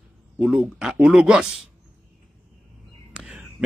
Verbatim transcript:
hologos.